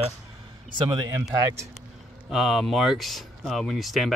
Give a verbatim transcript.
some of the impact uh, marks uh, when you stand back.